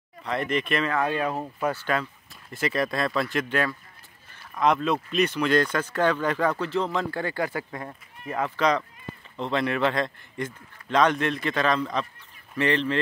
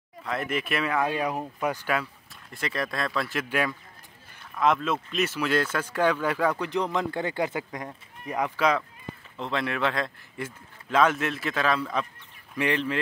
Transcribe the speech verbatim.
भाई देखिए मैं आ गया हूँ फर्स्ट टाइम, इसे कहते हैं पंचित डैम। आप लोग प्लीज़ मुझे सब्सक्राइब लाइक, आपको जो मन करे कर सकते हैं, ये आपका ऊपर निर्भर है। इस लाल दिल की तरह आप मेरे मेरे